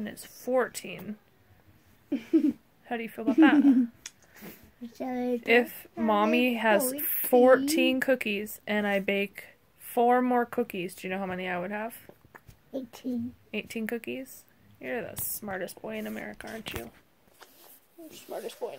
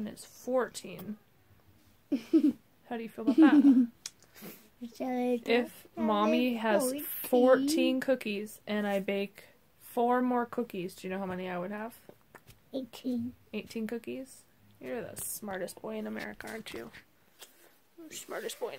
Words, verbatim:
And it's fourteen. How do you feel about that? If mommy has fourteen cookies and I bake four more cookies, do you know how many I would have? eighteen. eighteen cookies? You're the smartest boy in America, aren't you? Smartest boy in